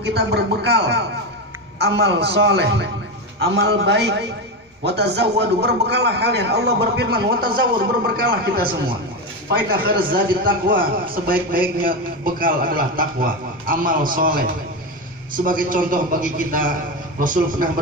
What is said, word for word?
kita berbekal amal soleh, amal baik. Watazawwadu, berbekalah kalian. Allah berfirman, watazawwadu, berbekalah kita semua. Fa inna khairaz zadi taqwa, sebaik-baiknya bekal adalah takwa, amal soleh. Sebagai contoh bagi kita, Rasul pernah